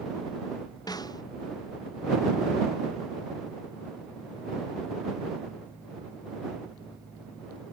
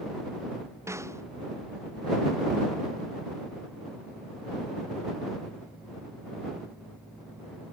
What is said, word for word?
(no speech)